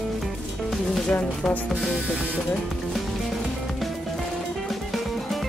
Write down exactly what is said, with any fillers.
Идеально классно будет отсюда.